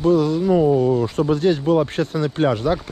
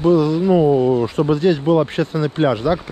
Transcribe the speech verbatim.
ну, чтобы здесь был общественный пляж, да?